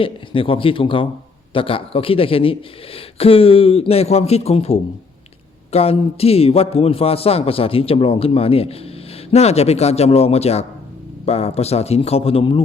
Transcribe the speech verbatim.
ในความคิดของเขาตรรกะก็คิดได้แค่นี้คือในความคิดของผมการที่วัดภูมันฟ้าสร้างปราสาทหินจำลองขึ้นมาเนี่ยน่าจะเป็นการจำลองมาจากปราสาทหินเขาพนม